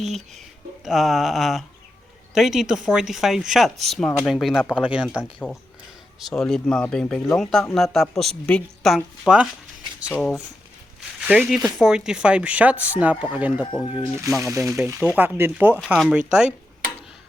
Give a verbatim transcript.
uh, thirty to forty-five shots mga kabengbeng. Napakalaki ng tank ko. Solid mga kabengbeng. Long tank na, tapos big tank pa. So thirty to forty-five shots. Napakaganda pong unit mga kabengbeng. Tukak din po, hammer type.